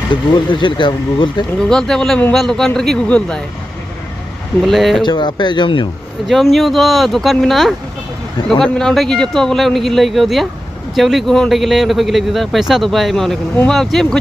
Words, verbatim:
Google ते चल का गूगल ते गूगल ते बोले मोबाइल दुकान रे की गूगल दाय बोले अच्छा आपे जम न्यू जम न्यू तो दुकान मिना दुकान मिना ओंडे की जतो बोले उनी की लई गयो दिया चवली को ओंडे की ले ओंडे को की ले दिदा पैसा तो बाय मा ओने मोबाइल चेम